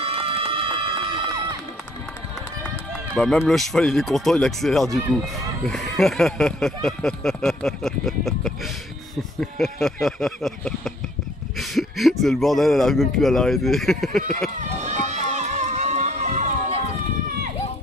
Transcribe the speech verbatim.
Bah même le cheval il est content, il accélère du coup. C'est le bordel, elle arrive même plus à l'arrêter.